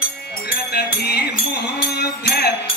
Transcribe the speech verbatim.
(no speech)